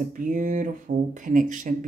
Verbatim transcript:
A beautiful connection